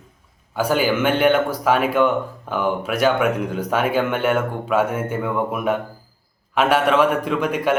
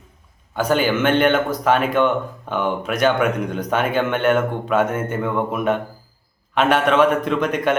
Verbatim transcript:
అసలు ఎమ్మెల్యేలకు స్థానిక ప్రజాప్రతినిధులు స్థానిక ఎమ్మెల్యేలకు ప్రాతినిధ్యం ఇవ్వకుండా అండ్ ఆ తర్వాత తిరుపతి కళ్యాణ